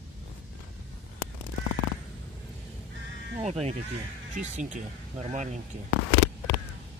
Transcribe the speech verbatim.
Ну вот они какие, чистенькие, нормальненькие.